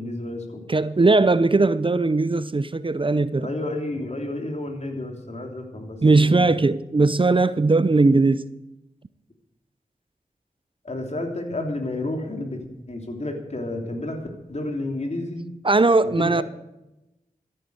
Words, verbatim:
الانجليزي لا يسقط. كان لعب قبل كده في الدوري الانجليزي بس مش فاكر انهي فرقه. ايوه ايوه ايوه، ايه هو النادي بس انا عايز افهم بس مش النادي. فاكر بس هو لعب في الدوري الانجليزي. انا سالتك قبل ما يروح البيتيس، قلت لك آه، كان بيلعب في الدوري الانجليزي. انا قلت ما لي انا لا.